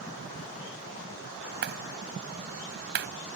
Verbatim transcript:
(no speech)